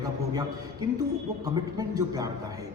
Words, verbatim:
हो गया, किंतु वो कमिटमेंट जो प्यार का है